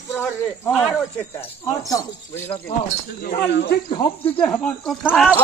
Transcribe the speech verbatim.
प्रहर रे आरो छेता अच्छा बुझलो कि हम जे हमार कथा